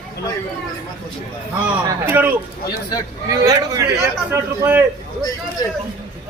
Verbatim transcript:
हा एकसष्ट रुपये